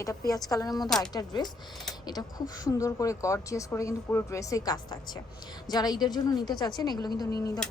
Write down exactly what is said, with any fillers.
এটা পেঁয়াজ কালারের মধ্যে আরেকটা ড্রেস, এটা খুব সুন্দর করে গর্জিয়াস করে কিন্তু পুরো ড্রেসেই কাজ থাকছে। যারা ঈদের জন্য নিতে চাচ্ছেন এগুলো কিন্তু নিয়ে নিতে